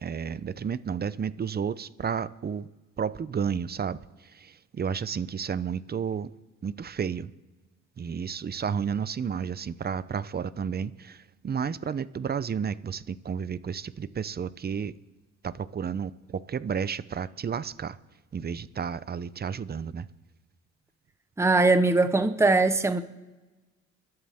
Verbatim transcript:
é, detrimento não, detrimento dos outros para o próprio ganho, sabe? E eu acho assim que isso é muito, muito feio. E isso, isso arruina a nossa imagem, assim, para para fora também. Mas para dentro do Brasil, né? Que você tem que conviver com esse tipo de pessoa que tá procurando qualquer brecha para te lascar, em vez de estar ali te ajudando, né? Ai, amigo, acontece. É